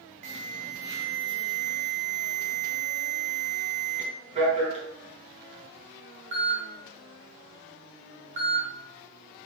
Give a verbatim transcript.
Vector